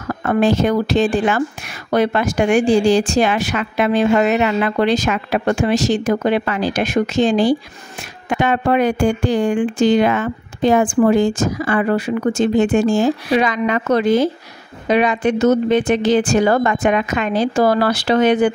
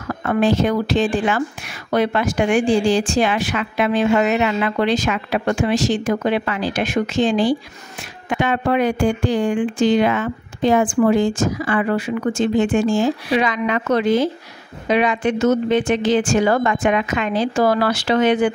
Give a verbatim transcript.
মেখে উঠিয়ে দিলাম, ওই পাশটাতে দিয়ে দিয়েছি। আর শাকটা আমি এভাবে রান্না করি, শাকটা প্রথমে সিদ্ধ করে পানিটা শুকিয়ে নিই, তারপর এতে তেল, জিরা, পেঁয়াজ, মরিচ আর রসুন কুচি ভেজে নিয়ে রান্না করি। রাতে দুধ বেঁচে গিয়েছিল, বাচ্চারা খায়নি, তো নষ্ট হয়ে যেত